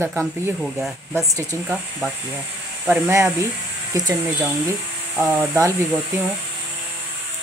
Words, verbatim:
का काम तो ये हो गया है, बस स्टिचिंग का बाकी है। पर मैं अभी किचन में जाऊंगी और दाल भिगोती हूँ।